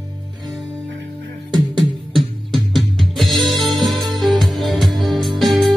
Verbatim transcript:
(no speech)